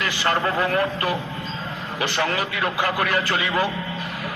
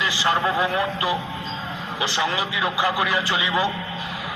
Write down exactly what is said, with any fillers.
সার্বভৌমত্ব ও সংহতি রক্ষা করিয়া চলিব।